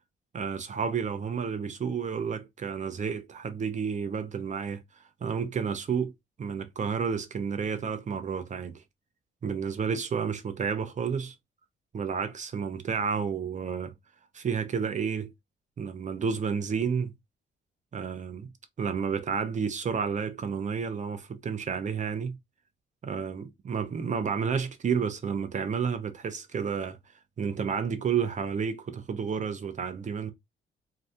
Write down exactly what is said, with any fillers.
آه، صحابي لو هما اللي بيسوقوا يقول لك انا زهقت حد يجي يبدل معايا. انا ممكن اسوق من القاهرة لاسكندرية ثلاث مرات عادي. بالنسبة لي السواقة مش متعبة خالص، بالعكس ممتعة وفيها كده ايه لما تدوس بنزين. آم، لما بتعدي السرعة اللي هي القانونية اللي هو المفروض تمشي عليها يعني. آم، ما ما بعملهاش كتير، بس لما تعملها بتحس كده ان انت معدي كل اللي حواليك وتاخد غرز وتعدي منها.